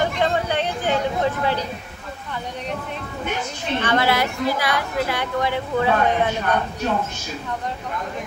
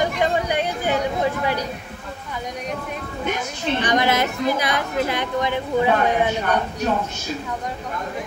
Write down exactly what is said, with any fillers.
কেমন লেগেছে ভোজবাড়ি? ভালো লেগেছে। আবার আসবি না আসবি না একেবারে ঘোরা হয়ে গেল। আবার